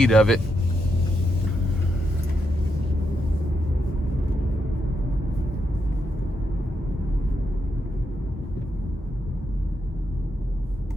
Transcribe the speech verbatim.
of it.